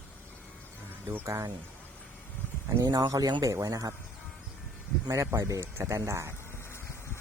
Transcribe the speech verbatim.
ดูกันอันนี้น้องเขาเลี้ยงเบรกไว้นะครับไม่ได้ปล่อยเบรกสแตนดาร์ด